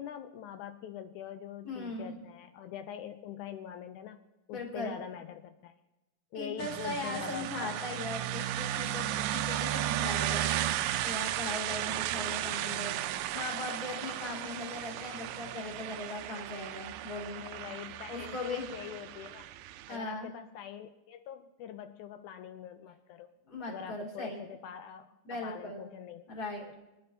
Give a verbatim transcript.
ना माँ बाप की गलती है और जो हम्म। टीचर्स हैं और जैसा इ- उनका इन्वायरमेंट है ना, उस पे बिल्कुल। ज्यादा मैटर करता है। यही टीचर्स का उससे यार ज्यादा। समझाता ही है एटलीस्ट, टीचर टीचर कैसे समझाएगा कि यार पढ़ाई करना लिखाई है कंप्लीट। माँ बाप भी अपने काम में लगे रहते हैं, बच्चा करे तो करेगा काम करेगा बोलो। वही उसको भी। पेरेंटिंग यही होती है ना। अगर आपके हाँ। पास टाइम नहीं है तो फिर बच्चों का प्लानिंग मत करो। मत अगर आप करो, उसको सही। अच्छे से पा, उसका पालन बिल्कुल। पोषण नहीं करोगे तो। राइट।